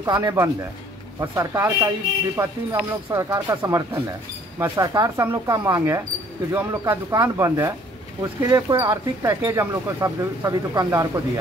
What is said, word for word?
दुकानें बंद है और सरकार का विपत्ति में हम लोग सरकार का समर्थन है। मैं सरकार से हम लोग का मांग है कि जो हम लोग का दुकान बंद है उसके लिए कोई आर्थिक पैकेज हम लोग को सब सभी दुकानदार को दिया।